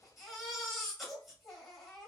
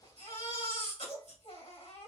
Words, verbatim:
(no speech)